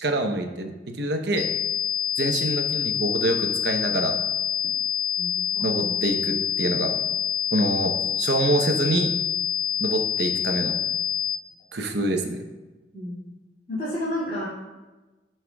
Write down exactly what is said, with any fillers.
力を抜いてできるだけ全身の筋肉を程よく使いながら登っていくっていうのがこの消耗せずに登っていくための工夫ですね。うん、私がなんか